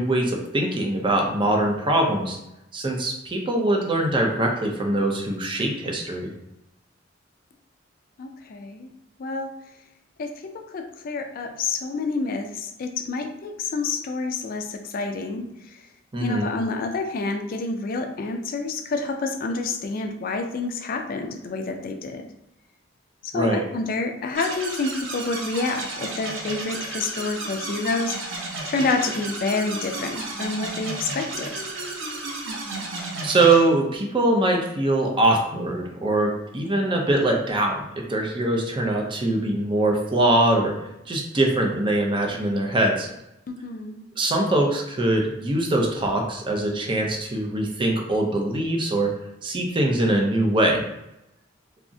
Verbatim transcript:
ways of thinking about modern problems, since people would learn directly from those who shaped history. Okay. Well, if people could clear up so many myths, it might make some stories less exciting. You know, but Hmm. on the other hand, getting real answers could help us understand why things happened the way that they did. So I Right. wonder, how do you think people would react if their favorite historical heroes turned out to be very different from what they expected? So people might feel awkward or even a bit let down if their heroes turn out to be more flawed or just different than they imagined in their heads. Hmm. Some folks could use those talks as a chance to rethink old beliefs or see things in a new way.